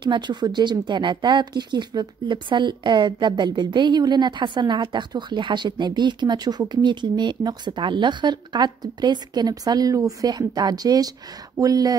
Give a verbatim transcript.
كما تشوفوا الدجاج نتاعنا طاب كيف كيف البصل ذبل بالباهي، ولنا تحصلنا على التختوخ اللي حاشتنا بيه. كما تشوفوا كميه الماء نقصت على الاخر، قعدت بريسك كان بصل وفاح نتاع الدجاج وال